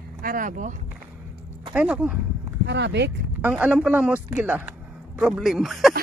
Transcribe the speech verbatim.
Arabo? Ay, naku. Arabic? Ang alam ko lang, Moskila. Problem.